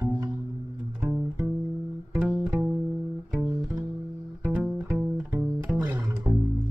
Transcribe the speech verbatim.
(no speech)